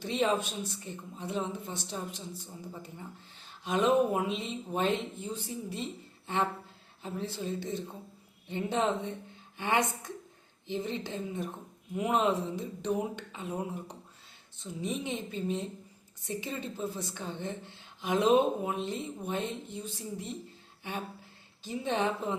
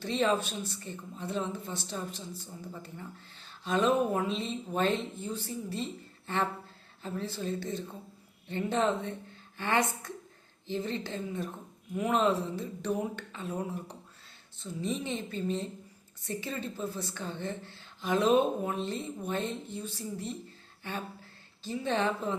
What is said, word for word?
Three options கேட்கும். அதில் வந்து ஃபஸ்ட் ஆப்ஷன்ஸ் வந்து பார்த்திங்கன்னா allow only while using the app அப்படின்னு சொல்லிட்டு இருக்கும். ரெண்டாவது ஆஸ்க் எவ்ரி டைம்னு இருக்கும். மூணாவது வந்து டோன்ட் அலோன்னு இருக்கும். ஸோ நீங்கள் எப்பயுமே செக்யூரிட்டி பர்பஸ்க்காக allow only while using the app இந்த ஆப்பை